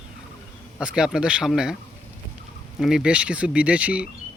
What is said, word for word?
আজকে আপনাদের সামনে আমি বেশ কিছু বিদেশি